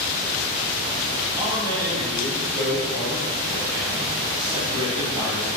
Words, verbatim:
Our man is very important, separated by